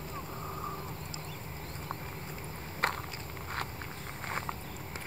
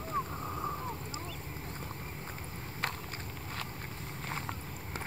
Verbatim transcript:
(no speech)